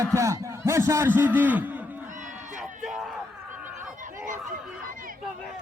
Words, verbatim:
Başar Sidi.